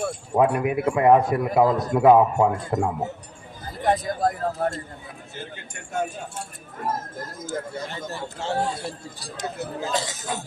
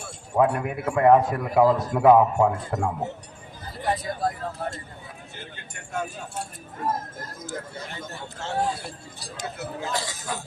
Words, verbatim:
వారిని వేదికపై ఆశీర్లు కావాల్సిందిగా ఆహ్వానిస్తున్నాము.